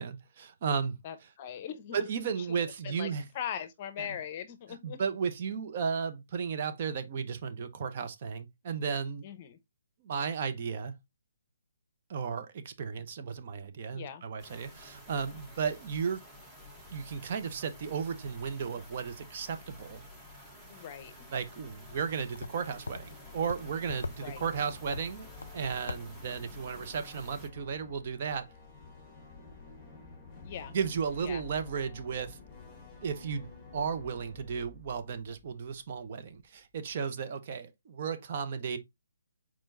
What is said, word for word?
And, um, That's right. but even She's with just been you like, "Surprise, we're yeah, married." but with you, uh, putting it out there that we just wanna do a courthouse thing, and then Mhm. my idea or experience, it wasn't my idea, it was Yeah. my wife's idea, um, but you're you can kind of set the Overton window of what is acceptable. Right. Like, we're gonna do the courthouse wedding, or we're gonna do the Right. courthouse wedding, and then if you want a reception a month or two later, we'll do that. Yeah. Gives you a little Yeah. leverage with if you are willing to do, well, then just we'll do a small wedding. It shows that, okay, we're accommodate